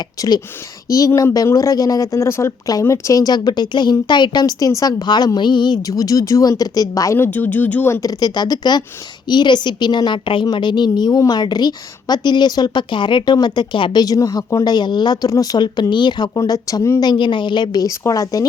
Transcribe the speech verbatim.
Actually ಈಗ ನಮ್ಮ ಬೆಂಗ್ಳೂರಾಗ ಏನಾಗತ್ತೆ ಅಂದ್ರೆ ಸ್ವಲ್ಪ ಕ್ಲೈಮೇಟ್ ಚೇಂಜ್ ಆಗಿಬಿಟ್ಟೈತ್ಲ ಇಂಥ ಐಟಮ್ಸ್ ತಿನ್ಸಕ್ಕೆ ಭಾಳ ಮೈ zoo zoo zoo ಅಂತಿರ್ತೈತೆ, ಬಾಯಿನೂ zoo zoo zoo ಅಂತಿರ್ತೈತೆ. ಅದಕ್ಕೆ ಈ ರೆಸಿಪಿನ ನಾ ಟ್ರೈ ಮಾಡೀನಿ, ನೀವು ಮಾಡಿರಿ. ಮತ್ತು ಇಲ್ಲಿ ಸ್ವಲ್ಪ ಕ್ಯಾರೆಟು ಮತ್ತು ಕ್ಯಾಬೇಜನ್ನು ಹಾಕ್ಕೊಂಡು ಎಲ್ಲತ್ರನೂ ಸ್ವಲ್ಪ ನೀರು ಹಾಕ್ಕೊಂಡು ಚಂದಂಗೆ ನಾ ಎಲ್ಲ ಬೇಯಿಸ್ಕೊಳತ್ತೇನೆ.